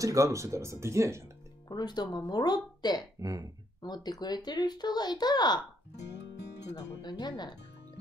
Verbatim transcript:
りガードしてたらさできないじゃん。この人を守ろうって思ってくれてる人がいたら、うん、そんなことにはならない。